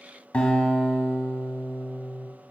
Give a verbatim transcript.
(no speech)